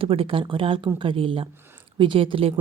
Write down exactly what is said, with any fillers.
ഒത്തുപിടിക്കാൻ ഒരാൾക്കും കഴിയില്ല. വിജയത്തിലേക്ക്